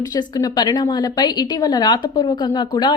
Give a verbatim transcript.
చేసుకున్న పరిణామాలపై ఇటీవల రాతపూర్వకంగా కూడా